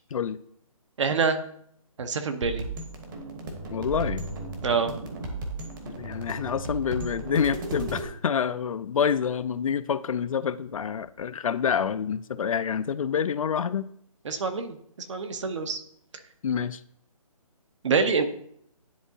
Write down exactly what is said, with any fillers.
قول لي. احنا هنسافر بالي. والله اه يعني احنا اصلا ب- ب- الدنيا بتبقى بايظه لما بنيجي نفكر نسافر ع- غردقه ولا نسافر اي حاجه، هنسافر بالي مره واحده. اسمع مني اسمع مني استنى بس. ماشي. بالي انت